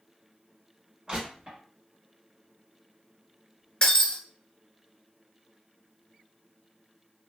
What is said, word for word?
(no speech)